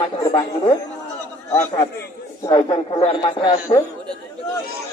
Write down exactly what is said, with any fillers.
মাঠের বাহিরে অর্থাৎ ছয়জন খেলোয়াড় মাঠে আছে।